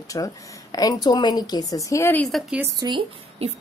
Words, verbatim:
and so many cases. Here is the case three. If